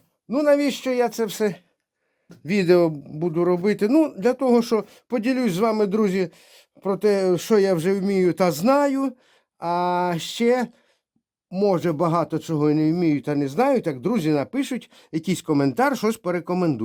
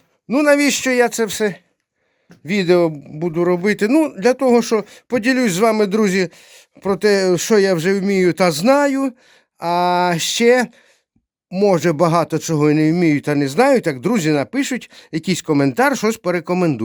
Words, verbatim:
Ну, навіщо я це все відео буду робити? Ну, для того, що поділюсь з вами, друзі, про те, що я вже вмію та знаю, а ще, може, багато чого не вмію та не знаю, так друзі напишуть якийсь коментар, щось порекомендують.